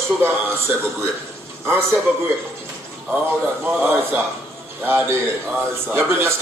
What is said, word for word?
Sugar? Uh, seven grade. Uh, seven grade. All right, all right, sir. Yeah, there. All right, sir. You bring your